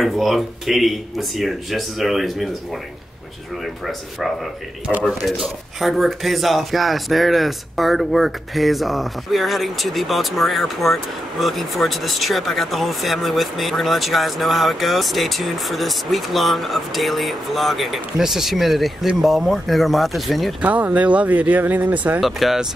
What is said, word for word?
Vlog. Katie was here just as early as me this morning, which is really impressive. Bravo, Katie. Hard work pays off. Hard work pays off. Guys, there it is. Hard work pays off. We are heading to the Baltimore airport. We're looking forward to this trip. I got the whole family with me. We're gonna let you guys know how it goes. Stay tuned for this week long of daily vlogging. Miss this humidity. Leaving Baltimore. Gonna go to Martha's Vineyard. Colin, they love you. Do you have anything to say? What's up, guys?